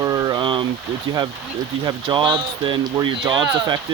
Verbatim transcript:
or um, do you have do you have jobs? Well, then were your yeah. jobs affected?